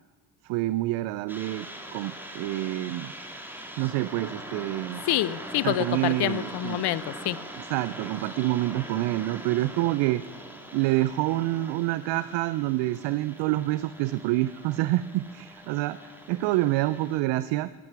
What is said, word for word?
fue muy agradable, com eh, no sé, pues, este, Sí, sí, estar porque con compartían él, muchos momentos, sí. exacto, compartir momentos con él, ¿no? Pero es como que le dejó un una caja en donde salen todos los besos que se prohibieron, o sea o sea, es como que me da un poco de gracia